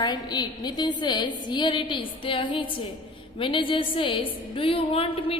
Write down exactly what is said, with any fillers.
find it. Nitin says, here it is. તે અહીં છે. Manager says, do you want me